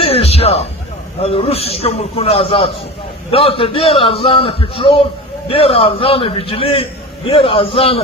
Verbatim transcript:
ایشیا د روسیې کوم ملکونه آزاد شو دلته ډېر ارزانه پټرول ډېر ارزانه بجلي ډېر ارزانه